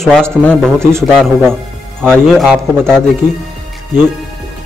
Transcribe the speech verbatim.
स्वास्थ्य में बहुत ही सुधार होगा। आइए आपको बता दें कि ये